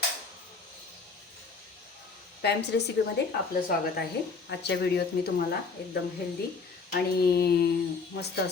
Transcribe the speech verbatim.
पॅम्स रेसिपीमध्ये आपलं स्वागत आहे। आजच्या व्हिडिओत मी तुम्हाला एकदम हेल्दी आणि मस्त